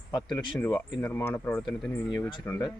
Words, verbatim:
പത്ത് ലക്ഷം രൂപ ഈ നിർമ്മാണ പ്രവർത്തനത്തിന് വിനിയോഗിച്ചിട്ടുണ്ട്.